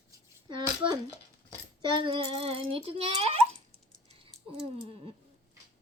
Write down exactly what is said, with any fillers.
여러분, 저는 이 중에 음,